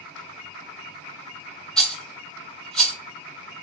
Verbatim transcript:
(no speech)